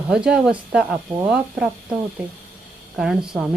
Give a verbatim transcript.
सहज अवस्था आपोआप प्राप्त होते. कारण स्वामी